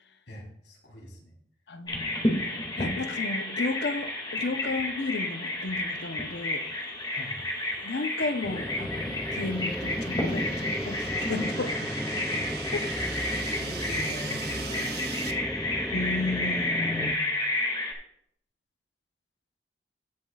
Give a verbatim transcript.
ええ、すごいですね。あの、なんかその、良寛良寛フィールの演技の人なので、はい。何回もあの、買い物とかチョコ買いに行っちゃってます。なんと。うーん。